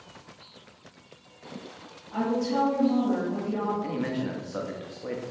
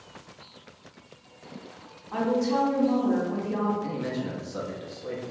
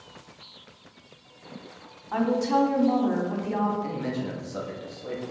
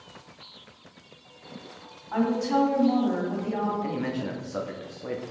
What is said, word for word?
I will tell your mother of the op. Any mention of the subject of slavery